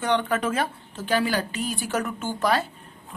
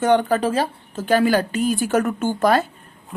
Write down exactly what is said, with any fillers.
और कट हो गया तो क्या मिला, T is equal to to pi